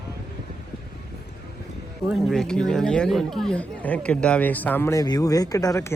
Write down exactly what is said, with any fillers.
ਵੇਖੀ ਜਾਂਦੀਆਂ ਨੇ। ਕਿੱਡਾ ਵੇਖ ਸਾਹਮਣੇ ਵਿਊ ਵੇਖ ਕਿੱਡਾ ਰੱਖਿਆ।